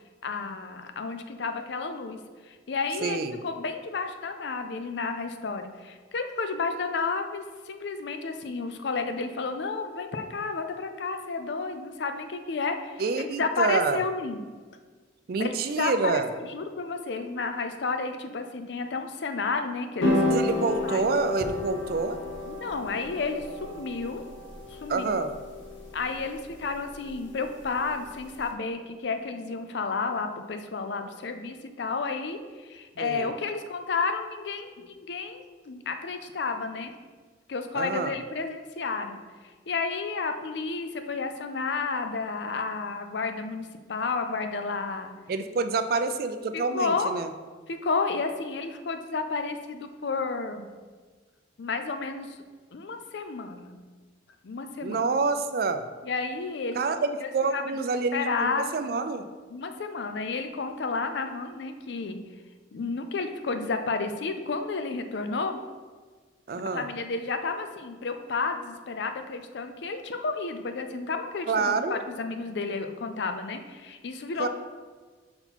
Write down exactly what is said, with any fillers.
a, aonde que estava aquela luz. E aí ele Sim. ficou bem debaixo da nave, ele narra a história. Porque ele ficou debaixo da nave, simplesmente assim, os colegas dele falaram, não, vem pra cá, volta pra cá, você é doido, não sabe nem o que que é. Ele desapareceu, Eita! menino. Ele desapareceu, Mentira! juro por você, ele narra a história e tipo assim, tem até um cenário, né, que eles... Mas ele voltou? Ele voltou? Não, aí ele sumiu, sumiu. Aham. Aí eles ficaram assim, preocupados, sem saber o que, que é que eles iam falar lá pro pessoal lá do serviço e tal. Aí é, o que eles contaram, ninguém, ninguém acreditava, né? Porque os colegas Aham. dele presenciaram. E aí a polícia foi acionada, a guarda municipal, a guarda lá Ele ficou desaparecido totalmente, ficou, né? ficou, e assim, ele ficou desaparecido por mais ou menos uma semana. Uma semana. Nossa! E aí ele, Cara, ele eles ficou ficavam com os alienígenas uma desesperados. semana. Uma semana. E ele conta lá narrando, né, que no que ele ficou desaparecido, quando ele retornou, a Aham. família dele já estava assim, preocupada, desesperada, acreditando que ele tinha morrido, porque assim, não estavam acreditando na história Claro, que os amigos dele contavam, né? Isso virou claro.